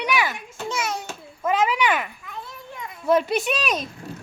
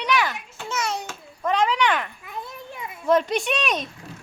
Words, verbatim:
না? পড়াবে না? বল পিসি